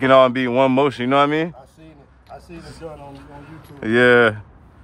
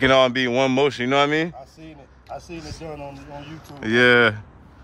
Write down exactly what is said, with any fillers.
can all be in one motion, you know what I mean? I seen it. I seen it done on, on YouTube. Yeah.